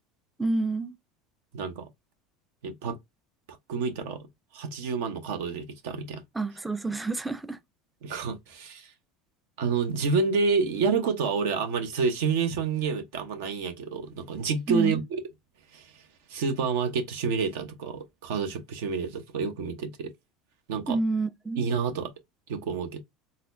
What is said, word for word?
うん。なんか、え、パッ、パック向いたらはちじゅうまんのカード出てきたみたいな。あ、そうそうそうそう。あの、自分でやることは俺あんまりそういうシミュレーションゲームってあんまないんやけど、なんか実況でようん。くスーパーマーケットシミュレーターとかカードショップシミュレーターとかよく見てて、なんかうん。いいなとはよく思うけど。